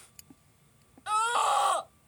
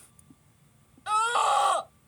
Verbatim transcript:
(no speech)